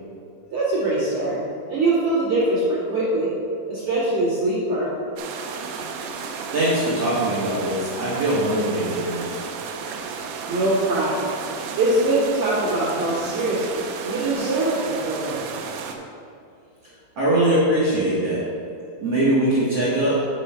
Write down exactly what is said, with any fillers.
That's a great start, and you'll feel the difference pretty quickly, especially the sleep part. Thanks for talking about this. I feel motivated. No problem. It's good to talk about health seriously. You deserve it. I really appreciate that. Maybe we can check up